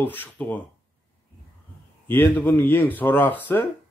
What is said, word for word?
болып шықты ғой. Енді бұның ең сорақысы